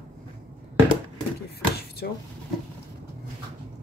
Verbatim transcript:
كيف شفتوا